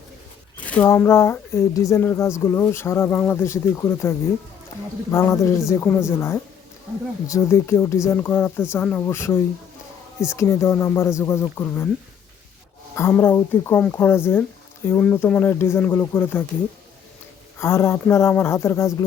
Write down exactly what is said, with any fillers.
তো আমরা এই ডিজাইনের কাজগুলো সারা বাংলাদেশেতেই করে থাকি, বাংলাদেশের যে কোনো জেলায়। যদি কেউ ডিজাইন করাতে চান অবশ্যই স্ক্রিনে দেওয়া নাম্বারে যোগাযোগ করবেন। আমরা অতি কম খরচে এই উন্নত মানের ডিজাইনগুলো করে থাকি। আর আপনারা আমার হাতের কাজগুলো